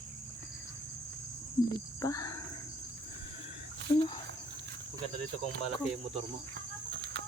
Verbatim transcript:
Lig pa. Ano? Maganda dito kung malaki yung motor mo.